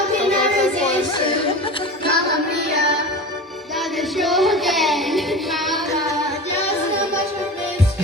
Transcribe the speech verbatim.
Mamma mia, that is your game.